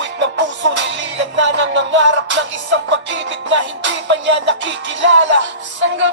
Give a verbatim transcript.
ng puso nililang na nangangarap ng isang pag-ibig na hindi pa niya nakikilala.